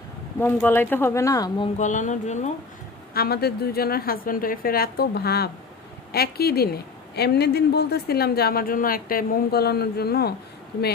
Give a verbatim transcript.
মোম গলাইতে হবে না, মোম গলানোর জন্য আমাদের দুইজনের হাজব্যান্ড ওয়াইফের এত ভাব একই দিনে। এমনি দিন বলতেছিলাম যে আমার জন্য একটা মোম গলানোর জন্য তুমি